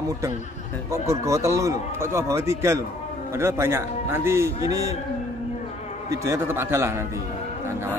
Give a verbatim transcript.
Mudeng, kok gorgo telu loh, kok cuma bawa tiga loh, padahal banyak. Nanti ini videonya tetap ada lah nanti.